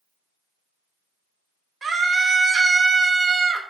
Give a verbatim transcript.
(no speech)